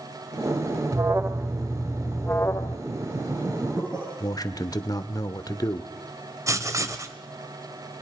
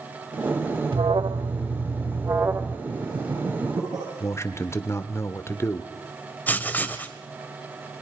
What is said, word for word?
Washington did not know what to do.